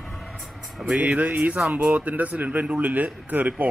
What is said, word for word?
അപ്പൊ ഇത് ഈ സംഭവത്തിന്റെ സിലിണ്ടറിന്റെ ഉള്ളില് കയറി